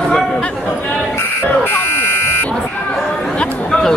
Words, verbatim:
từ